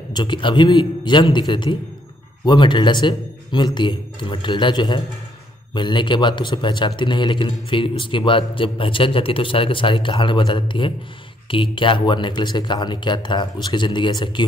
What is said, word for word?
जो कि अभी भी यंग दिख रही थी, वह मैटिल्डा से मिलती है। तो मैटिल्डा जो है मिलने के बाद तो उसे पहचानती नहीं है, लेकिन फिर उसके बाद जब पहचान जाती है तो सारे के सारी कहानी बता देती है कि क्या हुआ, नेकलेस की कहानी क्या था, उसकी ज़िंदगी ऐसा क्यों